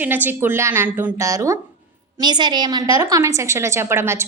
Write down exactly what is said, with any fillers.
చిన్న చిక్కుళ్ళు అని అంటుంటారు. మీ సైడ్ ఏమంటారో కామెంట్ సెక్షన్లో చెప్పడం మర్చిపోండి.